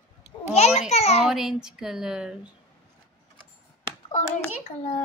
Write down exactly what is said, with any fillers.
Or orange color. Orange color.